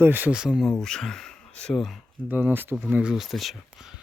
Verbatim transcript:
Та й все саме лучше. Все, до наступних зустрічей.